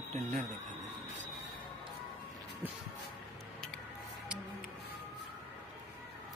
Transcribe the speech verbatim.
tender देखा